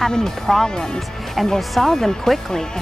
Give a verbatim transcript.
have any problems, and we'll solve them quickly.